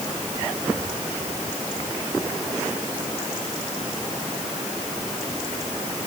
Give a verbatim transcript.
(no speech)